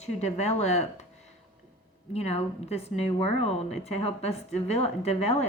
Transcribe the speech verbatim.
to develop, you know, this new world, to help us develop, develop